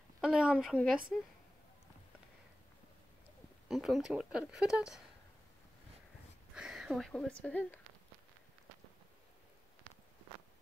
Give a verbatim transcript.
Alle haben schon gegessen. Und Pünktchen wurde gerade gefüttert. Oh, ich muss jetzt hin.